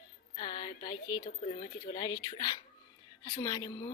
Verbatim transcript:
baay'ee tokko namatti tolaa jechuudha. Asumaan immoo